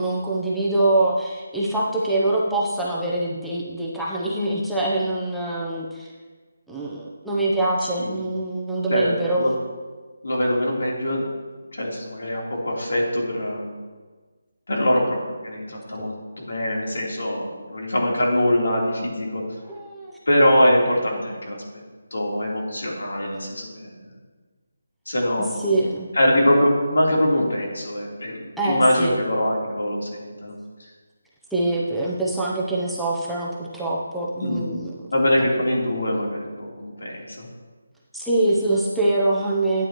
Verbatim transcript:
Non condivido il fatto che loro possano avere de dei dei cani, cioè non mhmm, non mi piace, n non ceh, lo dovrebbero. lo vedo meno peggio, cioè nel senso magari ha poco affetto per per loro, però poi magari li tratta molto bene, nel senso non gli fa mancar nulla di fisico, però è importante anche l'aspetto emozionale, nel senso che se Eh no sì. perdi proprio manca proprio un pezzo e e Eh immagino che sì. loro anche lo lo sentano. Sì, p penso anche che ne soffrano purtroppo. Mh-mh. Mhmm Va bene che con in due magari un po' compensa. Sì, s lo spero alme